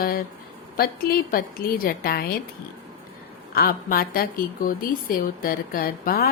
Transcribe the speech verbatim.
पर पतली पतली जटाएं थीं। आप माता की गोदी से उतरकर बाहर